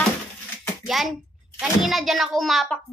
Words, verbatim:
Yan. Kanina dyan ako umapak